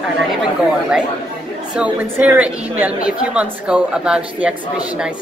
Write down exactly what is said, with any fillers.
And I live in Galway. So when Sarah emailed me a few months ago about the exhibition, I